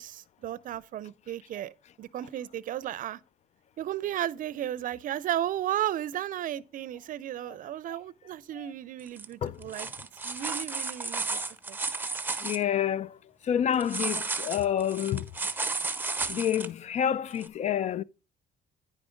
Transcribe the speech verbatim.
daughter from daycare, the company's daycare. I was like, ah, your company has daycare. He was like, yeah. I said, oh wow, is that now a thing? He said, you know, I was like, oh, it's actually really, really beautiful. Like it's really, really, really beautiful. Yeah. So now they've um they've helped with um